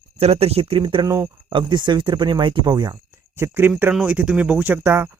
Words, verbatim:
चला तर शेतकरी मित्रांनो अगदी सविस्तरपणे माहिती पाहूया. शेतकरी मित्रांनो इथे तुम्ही बघू शकता